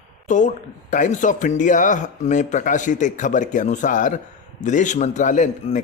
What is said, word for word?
तो times of India में प्रकाशित एक खबर के अनुसार विदेश मंत्रालय ने